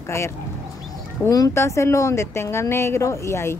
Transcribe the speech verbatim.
caer. Úntaselo donde tenga negro y ahí.